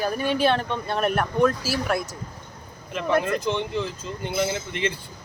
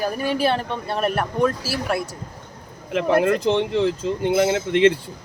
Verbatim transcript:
അതിനുവേണ്ടിയാണ് ഇപ്പം ഞങ്ങളെല്ലാം ഹോൾ ടീം ട്രൈ ചെയ്തത്. അല്ല, അങ്ങനെ ഒരു ചോദ്യം ചോദിച്ചു, നിങ്ങൾ അങ്ങനെ പ്രതികരിച്ചു.